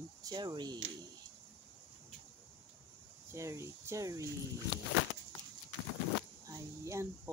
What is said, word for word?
Cherry, cherry, cherry. Ayan po.